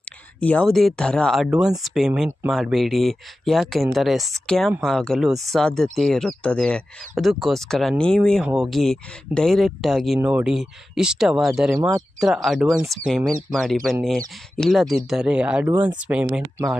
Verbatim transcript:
ಯಾವುದೇ ಥರ advance payment ಮಾಡಬೇಡಿ, ಯಾಕೆಂದರೆ ಸ್ಕ್ಯಾಮ್ ಆಗಲು ಸಾಧ್ಯತೆ ಇರುತ್ತದೆ. ಅದಕ್ಕೋಸ್ಕರ ನೀವೇ ಹೋಗಿ ಡೈರೆಕ್ಟಾಗಿ ನೋಡಿ, ಇಷ್ಟವಾದರೆ ಮಾತ್ರ ಅಡ್ವಾನ್ಸ್ ಪೇಮೆಂಟ್ ಮಾಡಿ ಬನ್ನಿ. ಇಲ್ಲದಿದ್ದರೆ ಅಡ್ವಾನ್ಸ್ ಪೇಮೆಂಟ್ ಮಾಡಿ